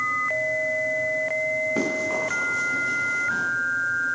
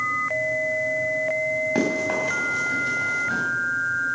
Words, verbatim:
(no speech)